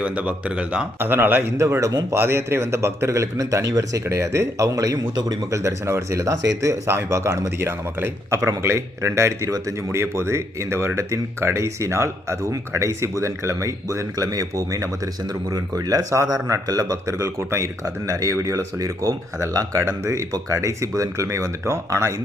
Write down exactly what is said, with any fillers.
வந்த பக்தர்கள் தான். அதனால இந்த வருடமும் பாத யாத்திரை வந்த பக்தர்களுக்குன்னு தனி வரிசை கிடையாது. அவங்களையும் மூத்த குடிமக்கள் தரிசன வரிசையில தான் சேர்த்து சாமி பார்க்க அனுமதிக்கிறாங்க மக்களை. அப்புறம் மக்களை, ரெண்டாயிரத்தி இருபத்தஞ்சு முடிய போது இந்த வருடத்தின் கடைசி நாள், அதுவும் கடைசி புதன்கிழமை. புதன்கிழமை எப்பவுமே நம்ம திருச்செந்தூர் முருகன் கோயில்ல சாதாரண நாட்கள்ல பக்தர்கள் கூட்டம் இருக்காதுன்னு நிறைய வீடியோல சொல்லியிருக்கோம். அதெல்லாம் கடந்து இப்போ கடைசி புதன்கிழமை வந்துட்டோம். ஆனா